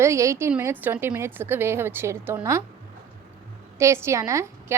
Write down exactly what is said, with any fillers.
eighteen minutes twenty மினிட்ஸுக்கு வேக வச்சு எடுத்தோன்னா டேஸ்டியான